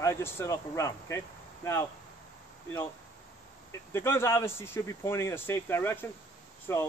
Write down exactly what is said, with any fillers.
I just set up a round, okay? Now, you know, the guns obviously should be pointing in a safe direction. So